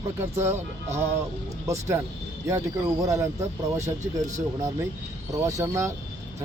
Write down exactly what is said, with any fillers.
प्रकारचा हा बसस्टँड या ठिकाणी उभं राहिल्यानंतर प्रवाशांची गैरसोय होणार नाही. प्रवाशांना